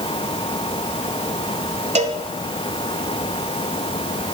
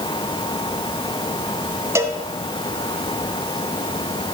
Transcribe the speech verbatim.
(no speech)